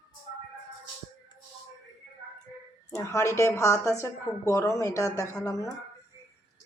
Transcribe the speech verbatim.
হাঁড়িটায় ভাত আছে, খুব গরম, এটা দেখালাম না।